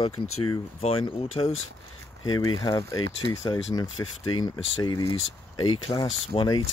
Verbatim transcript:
Welcome to Vine Autos. Here we have a two thousand fifteen Mercedes A-Class one eighty.